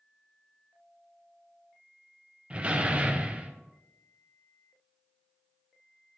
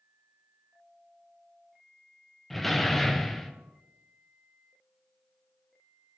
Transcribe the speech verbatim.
(no speech)